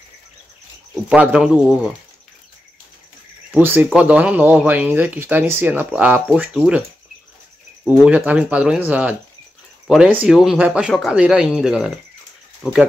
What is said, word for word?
o padrão do ovo. Por ser codorna nova ainda, que está iniciando a postura, o ovo já está vindo padronizado. Porém, esse ovo não vai para a chocadeira ainda, galera. Porque